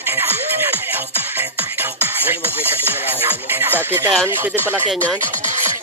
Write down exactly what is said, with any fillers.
Kita yan, pwede palakihan yan.